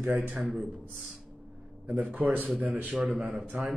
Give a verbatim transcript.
guy ten rubles. And of course, within a short amount of time,